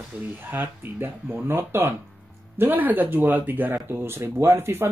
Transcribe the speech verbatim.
terlihat tidak monoton. Dengan harga jual tiga ratus ribuan, Vivan